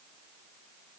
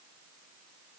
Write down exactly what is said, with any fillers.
(no speech)